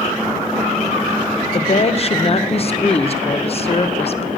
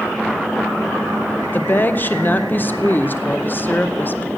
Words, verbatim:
The bag should not be squeezed while the syrup is